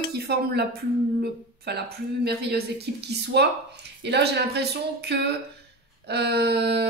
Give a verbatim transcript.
qui forment la plus, le, enfin, la plus merveilleuse équipe qui soit. Et là, j'ai l'impression que euh,